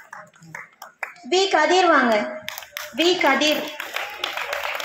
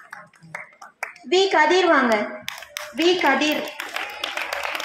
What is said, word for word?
We கதிர் வாங்க. We கதிர்.